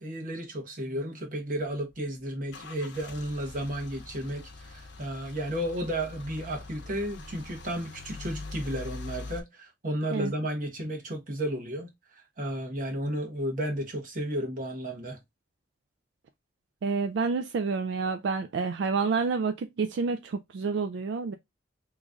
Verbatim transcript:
Şeyleri çok seviyorum. Köpekleri alıp gezdirmek, evde onunla zaman geçirmek. Ee, Yani o, o da bir aktivite. Çünkü tam bir küçük çocuk gibiler onlar da. Onlarla Evet. zaman geçirmek çok güzel oluyor. Ee, Yani onu e, ben de çok seviyorum bu anlamda. Ee, ben de seviyorum ya. Ben e, hayvanlarla vakit geçirmek çok güzel oluyor.